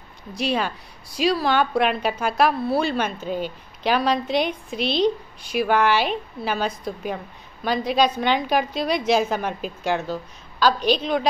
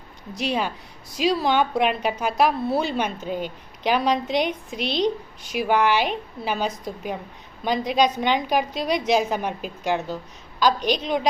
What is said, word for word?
जी हाँ, शिव महापुराण कथा का मूल मंत्र है। क्या मंत्र है? श्री शिवाय नमस्तुभ्यम। मंत्र का स्मरण करते हुए जल समर्पित कर दो। अब एक लोटा